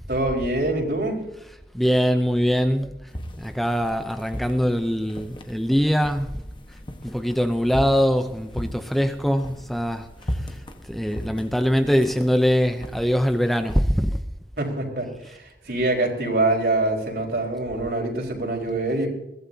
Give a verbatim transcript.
¿Todo bien? ¿Y tú? Bien, muy bien. Acá arrancando el, el día, un poquito nublado, un poquito fresco, o sea, eh, lamentablemente diciéndole adiós al verano. Sí, acá está igual, ya se nota, ¿no? Como en un ahorita se pone a llover y